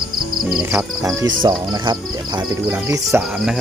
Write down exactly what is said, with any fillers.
นี่นะครับรังที่สองนะครับเดี๋ยวพาไปดูรังที่สามนะครับ